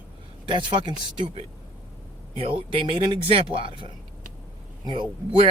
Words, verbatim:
That's fucking stupid. You know, they made an example out of him. You know, where